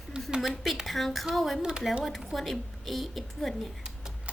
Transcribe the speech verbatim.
มันปิดทางเข้าไว้หมดแล้วอะทุกคนไอไอเอ็ดเวิร์ดเนี่ย